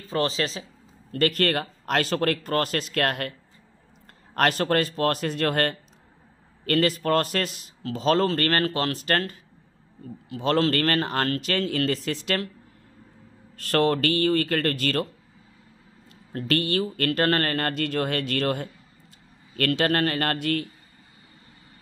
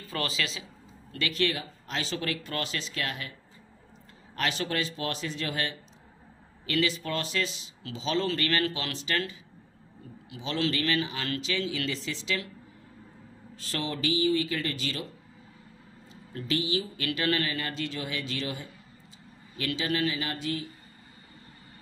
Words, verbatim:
Process है, देखिएगा isochoric process क्या है। आइसोकोरिक प्रोसेस जो है, in this process volume remain constant, volume remain unchange in this system, so D you equal to zero. D you internal energy जो है zero है, internal energy